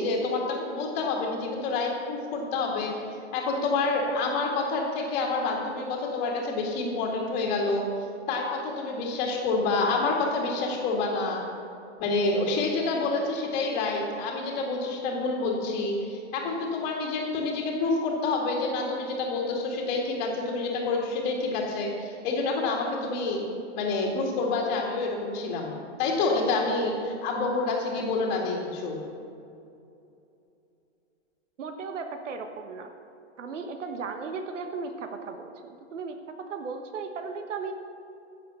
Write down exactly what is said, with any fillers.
যে তোমার তো বলতে হবে, নিজেকে তো রাইট প্রুভ করতে হবে। এখন তোমার আমার কথার থেকে আমার বান্ধবীর কথা তোমার কাছে বেশি ইম্পর্টেন্ট হয়ে গেল, তার কথা তুমি বিশ্বাস করবা, আমার কথা বিশ্বাস করবা না, মানে সে যেটা বলেছে সেটাই রাইট, আমি যেটা বলছি সেটা ভুল বলছি। এখন তো তোমার নিজের তো নিজেকে প্রুভ করতে হবে যে না তুমি যেটা বলতেছো সেটাই ঠিক আছে, তুমি যেটা করেছো সেটাই ঠিক আছে। এই জন্য এখন আমাকে তুমি মানে প্রুভ করবা যে আমিও এরকম ছিলাম, তাই তো? এটা আমি আব্বুর কাছে গিয়ে বলে না দিই কিছু। মোটেও ব্যাপারটা এরকম না। আমি এটা জানি যে তুমি এখন মিথ্যা কথা বলছো, তো তুমি মিথ্যা কথা বলছো এই কারণেই তো আমি